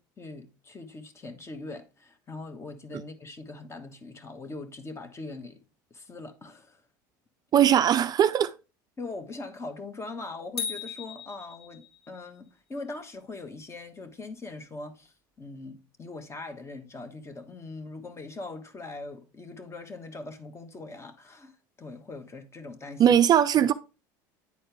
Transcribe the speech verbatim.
去去去去填志愿，然后我记得那个是一个很大的体育场，我就直接把志愿给撕了。为啥？因为我不想考中专嘛，我会觉得说啊，我嗯，因为当时会有一些就是偏见说，嗯，以我狭隘的认知啊，就觉得嗯，如果美校出来一个中专生能找到什么工作呀？对，会有这这种担心。美校是中